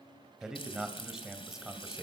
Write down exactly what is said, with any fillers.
Teddy did not understand this conversation.